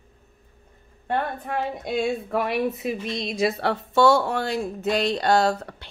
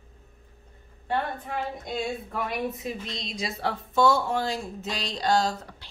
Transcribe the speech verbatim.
Valentine is going to be just a full-on day of